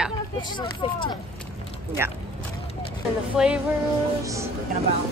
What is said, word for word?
Yeah. Which is like fifteen. Yeah. And the flavors. About.